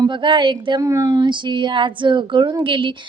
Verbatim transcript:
बघा एकदम अशी आज गळून गेली.